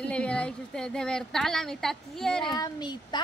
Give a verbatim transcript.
Le hubiera dicho a ustedes, de verdad la mitad quiere. La mitad.